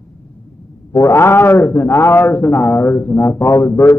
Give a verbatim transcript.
for hours and hours and hours, and I followed verse